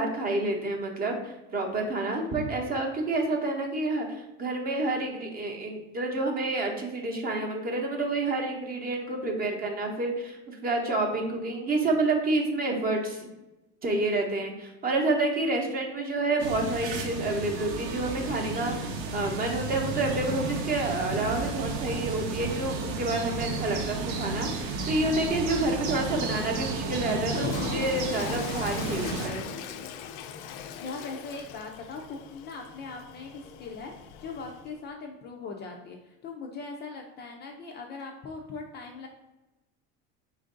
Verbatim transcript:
खा ही लेते हैं, मतलब प्रॉपर खाना। बट ऐसा क्योंकि ऐसा होता है ना कि ह- घर में हर एक एक- मतलब जो हमें अच्छी सी डिश खाने का मन करे तो मतलब वही हर इंग्रेडिएंट को प्रिपेयर करना, फिर उसका चॉपिंग, कुकिंग, ये सब मतलब कि इसमें एफर्ट्स चाहिए रहते हैं। और ऐसा होता है कि रेस्टोरेंट में जो है बहुत सारी डिशेज अवेलेबल होती है, जो हमें खाने का अ, मन होता है वो तो अवेलेबल होती है, इसके अलावा भी बहुत सही होती है जो उसके बाद हमें अच्छा लगता है उसको खाना। तो ये होता है कि जो घर में थोड़ा सा बनाना भी मुश्किल रहता है, तो मुझे ज़्यादा भारी फील होता है। यार वैसे एक बात बताओ, कुकिंग ना अपने आप में एक स्किल है जो वक्त के साथ इम्प्रूव हो जाती है। तो मुझे ऐसा लगता है ना कि अगर आपको थोड़ा टाइम